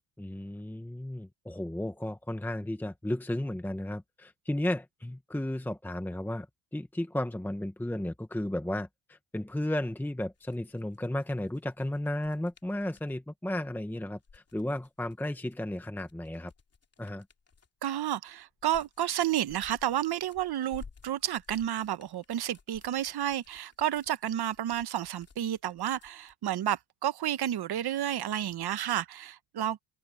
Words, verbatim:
อืมโอ้โฮก็ค่อนข้างที่จะลึกซึ้งเหมือนกันนะครับทีเนี้ยคือสอบถามหน่อยครับว่าที่ที่ความสัมพันธ์เป็นเพื่อนเนี่ยก็คือแบบว่าเป็นเพื่อนที่แบบสนิทสนมกันมากแค่ไหนรู้จักกันมานานมากๆสนิทมากๆอะไรอย่างงี้เหรอครับหรือว่าความใกล้ชิดกันเนี่ยขนาดไหนอะครับอะฮะก็ก็ก็สนิทนะคะแต่ว่าไม่ได้ว่ารู้รู้จักกันมาแบบโอ้โฮเป็นสิบปีก็ไม่ใช่ก็รู้จักกันมาประมาณสองถึงสามปีแต่ว่าเหมือนแบบก็คุยกันอยู่เรื่อยๆอะไรอย่างเงี้ยค่ะแล้ว